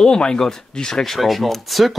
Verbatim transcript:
Oh mein Gott, die Schreckschrauben. Schreckschrauben.